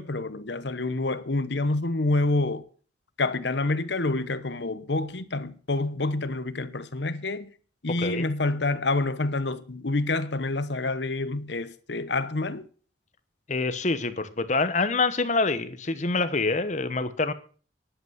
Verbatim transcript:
pero bueno, ya salió un, un digamos, un nuevo Capitán América, lo ubica como Bucky, tam, Bucky también ubica el personaje, Ok. y me faltan, ah, bueno, me faltan dos, ubicas también la saga de este, Ant-Man. Eh, sí, sí, por supuesto. Ant- Ant-Man sí me la di, sí, sí me la vi, ¿eh? Me gustaron.